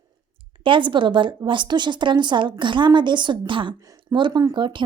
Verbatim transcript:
त्याचबरोबर वास्तुशास्त्रानुसार घरामध्ये सुद्धा मोरपंख ठेव